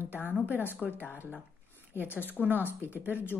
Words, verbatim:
lontano per ascoltarla, e a ciascun ospite per giunta